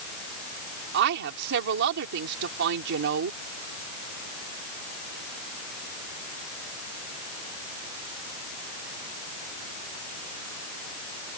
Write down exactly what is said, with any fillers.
I have several other things to find, you know.